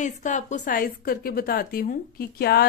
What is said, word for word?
इसका आपको साइज करके बताती हूँ कि क्या